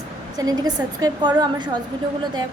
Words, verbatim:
চ্যানেলটিকে সাবস্ক্রাইব করো, আমার শর্টস ভিডিওগুলো দেখো।